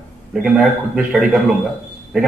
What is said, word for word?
लेकिन मैं खुद भी स्टडी कर लूंगा। लेकिन